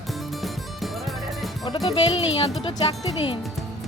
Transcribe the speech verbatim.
ওটা তো বেল নেই, আর দুটো চাকতি দিন।